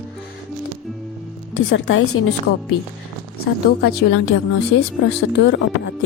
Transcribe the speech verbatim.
disertai sinus kopi. satu. Kaji ulang diagnosis, prosedur operatif.